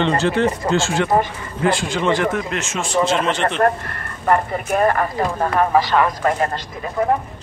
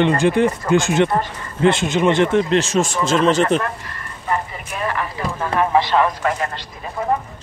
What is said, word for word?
Жети, беш жүз жети, беш жүз жыйырма жети, беш жүз жыйырма жети. Бартерге автоунага алмашабыз байланыш телефону.